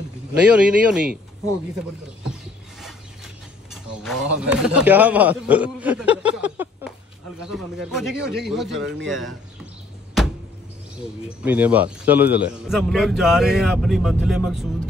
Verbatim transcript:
नहीं होनी नहीं होनी होगी सब्र करो। क्या बात हल्का सा बंद कर हो जाएगी हो जाएगी हो जाएगी नहीं आया महीने बाद। चलो चले हम लोग जा रहे हैं अपनी मंजिल मकसूद